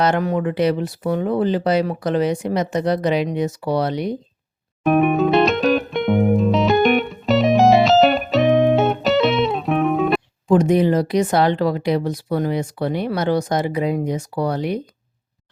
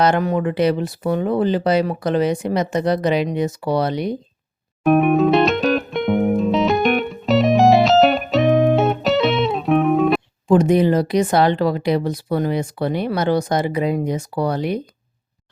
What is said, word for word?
కారం మూడు టేబుల్ స్పూన్లు, ఉల్లిపాయ ముక్కలు వేసి మెత్తగా గ్రైండ్ చేసుకోవాలి. ఇప్పుడు దీనిలోకి సాల్ట్ ఒక టేబుల్ స్పూన్ వేసుకొని మరోసారి గ్రైండ్ చేసుకోవాలి.